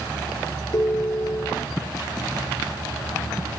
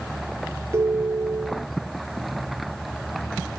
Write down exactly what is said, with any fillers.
(no speech)